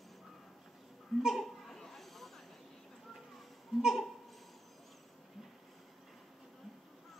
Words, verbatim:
Mm-hmm.